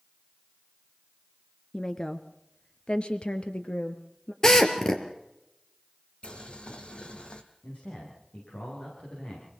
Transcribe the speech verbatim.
You may go." Then she turned to the groom. Instead, he crawled up to the bank